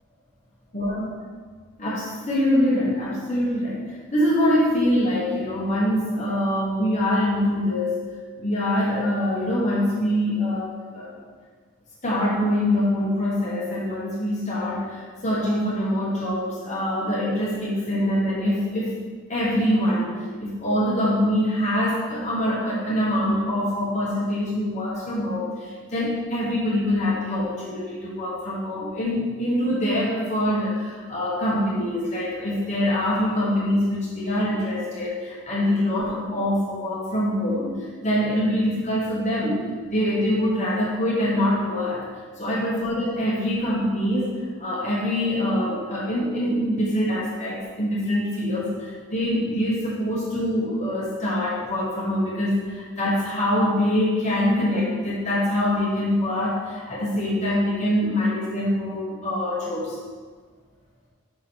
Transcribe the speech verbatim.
Wow. Absolutely right. Absolutely right. This is what I feel like, you know, once uh, we are into this, we are, uh, you know, once we uh, uh, start doing the whole process, and once we start searching for remote jobs, uh, the interest kicks in. And then if, if everyone, if all the company has a, amount- an amount of a percentage who works from home, then everybody will have the opportunity to work from home in into their preferred uh, companies. Like if there are few companies which they are interested and they do not offer work from home, then it'll be difficult for them. They they would rather quit and not work. So I prefer that every companies, uh, every uh, uh, in in different aspects, in different fields, they they're supposed to uh, start work from home, because that's how they can connect, that- that's how they can work, at the same time they can manage their home uh, chores.